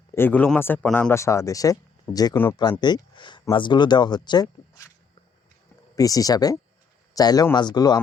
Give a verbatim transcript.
এগুলো মাছের পোনা আমরা সারা দেশে যে কোনো প্রান্তেই মাছগুলো দেওয়া হচ্ছে পিস হিসাবে, চাইলেও মাছগুলো